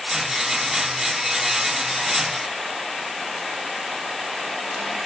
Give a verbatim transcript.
(no speech)